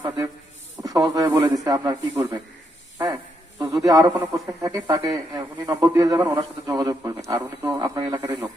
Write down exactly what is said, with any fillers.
আপনাদের খুব সহজভাবে বলে দিচ্ছে আপনারা কি করবেন। হ্যাঁ, তো যদি আরো কোনো কোশ্চেন থাকে তাকে উনি নম্বর দিয়ে যাবেন, ওনার সাথে যোগাযোগ করবেন। আর উনি তো আপনার এলাকারই লোক।